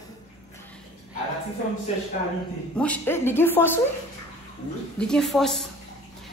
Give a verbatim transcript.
À la si femme cherche qualité. Moi, il y a une force, oui? Il y a une force.